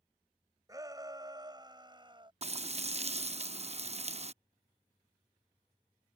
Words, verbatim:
(no speech)